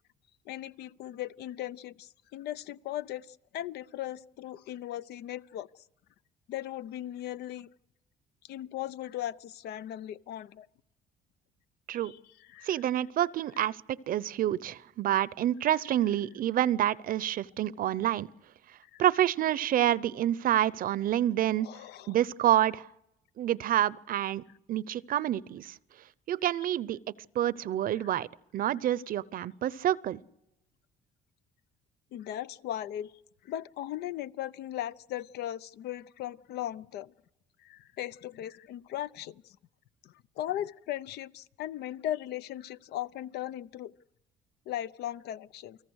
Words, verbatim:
Many people get internships, industry projects, and referrals through university networks that would be nearly impossible to access randomly online. True. See, the networking aspect is huge, but interestingly, even that is shifting online. Professionals share the insights on LinkedIn, Discord, GitHub, and niche communities. You can meet the experts worldwide, not just your campus circle. That's valid, but online networking lacks the trust built from long term, face to face interactions. College friendships and mentor relationships often turn into lifelong connections.